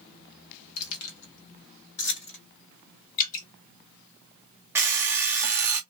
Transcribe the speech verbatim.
(no speech)